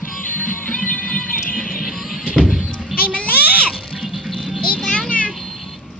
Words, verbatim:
ไอ้มันเล็ดอีกแล้วนะ